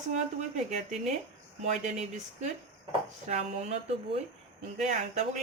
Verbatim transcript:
Sunga tu boleh pakai ini, moy jadi biskuit, seramong na tu boy, ingkai ang tabuk